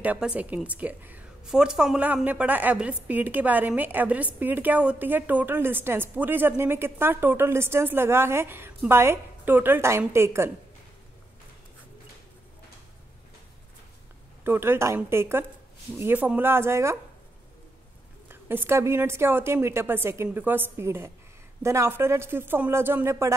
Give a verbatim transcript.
Metre पर second square. Fourth formula हमने पढ़ा एवरेज स्पीड के बारे में। एवरेज स्पीड क्या होती है? टोटल डिस्टेंस, पूरी जर्नी में कितना टोटल डिस्टेंस लगा है by total time taken, total time taken, ये फॉर्मूला आ जाएगा। इसका भी यूनिट्स क्या होती है? मीटर पर सेकेंड, बिकॉज स्पीड है। Then after that fifth formula जो हमने पढ़ा